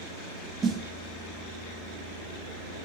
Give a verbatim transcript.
(no speech)